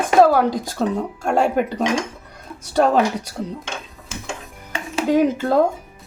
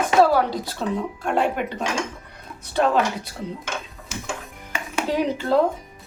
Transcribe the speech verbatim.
Stove అంటించుకుందాం. కళాయి పెట్టుకొని stove అంటించుకుందాం. దీంట్లో